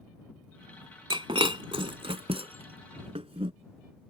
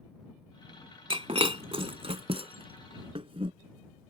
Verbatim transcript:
(no speech)